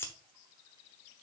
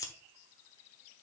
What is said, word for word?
(no speech)